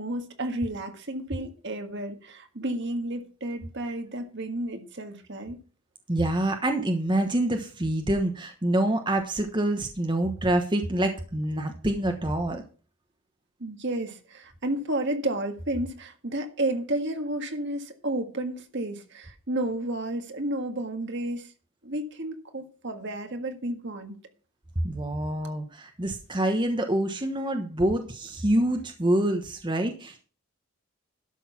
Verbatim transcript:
most a relaxing feel ever, being lifted by the wind itself, right? Yeah, and imagine the freedom. No obstacles, no traffic, like nothing at all. Yes, and for a dolphins, the entire ocean is open space. No walls, no boundaries. We can go for wherever we want. Wow, the sky and the ocean are both huge worlds, right?